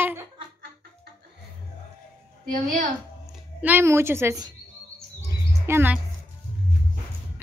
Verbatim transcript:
Dios mío. No hay mucho, Ceci. Ya no hay.